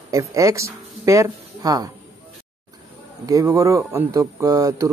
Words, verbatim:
Fx per H. Okay, bago untuk uh, turun